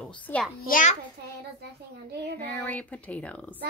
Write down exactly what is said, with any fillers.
Yeah. Yeah. Potatoes, nothing under your bed. Hairy potatoes.